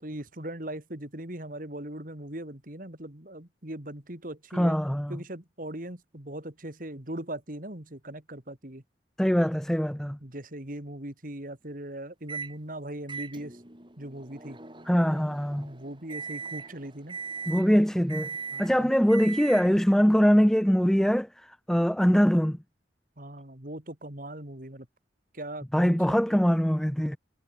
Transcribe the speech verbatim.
तो ये student life पे जितनी भी हमारे बॉलीवुड में मूवियाँ बनती है ना, मतलब अब ये बनती तो अच्छी हाँ है, क्योंकि हाँ। शायद ऑडियंस बहुत अच्छे से जुड़ पाती है ना, उनसे कनेक्ट कर पाती है। सही बात है, सही बात है। जैसे ये मूवी थी, या फिर इवन मुन्ना भाई एमबीबीएस जो मूवी थी, हाँ हाँ हाँ। वो भी ऐसे ही खूब चली थी ना। वो भी अच्छे थे। अच्छा, हाँ आपने वो देखी है आयुष्मान खुराना की एक मूवी है अ, अंधाधुन? हाँ, वो तो कमाल मूवी, मतलब क्या भाई बहुत कॉन्सेप्ट। कमाल मूवी थी।